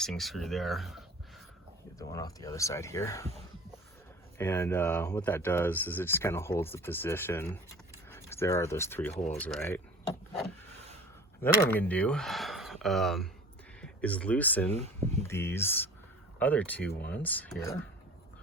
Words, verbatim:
screw there. Get the one off the other side here. And uh, what that does is it just kind of holds the position, because there are those three holes, right? And then what I'm gonna do um, is loosen these other two ones here.